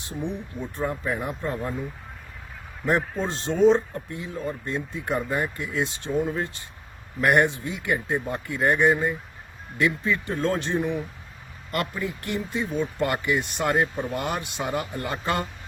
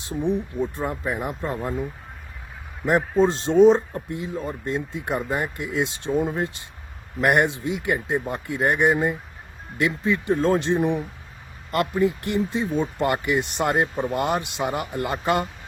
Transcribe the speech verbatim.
ਸਮੂਹ ਵੋਟਰਾਂ ਭੈਣਾਂ ਭਰਾਵਾਂ ਨੂੰ ਮੈਂ ਪੁਰਜ਼ੋਰ ਅਪੀਲ ਔਰ ਬੇਨਤੀ ਕਰਦਾ ਕਿ ਇਸ ਚੋਣ ਵਿੱਚ ਮਹਿਜ਼ ਵੀਹ ਘੰਟੇ ਬਾਕੀ ਰਹਿ ਗਏ ਨੇ। ਡਿੰਪੀ ਢਿੱਲੋਂ ਜੀ ਨੂੰ ਆਪਣੀ ਕੀਮਤੀ ਵੋਟ ਪਾ ਕੇ ਸਾਰੇ ਪਰਿਵਾਰ, ਸਾਰਾ ਇਲਾਕਾ